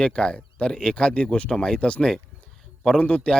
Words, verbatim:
हे काय तर एखादी गोष्ट माहीत असणे, परंतु त्या